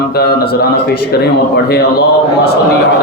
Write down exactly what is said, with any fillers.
का नजराना पेश करें और पढ़ें। अल्लाहुम्मा सल्ली